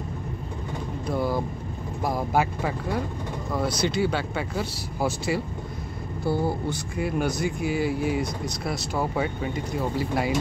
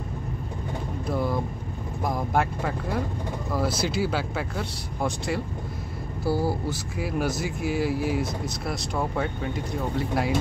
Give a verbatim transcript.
the backpacker city backpackers hostel, तो उसके नज़दीक ये ये इस, इसका स्टॉप है ट्वेंटी थ्री ऑब्लिक नाइन।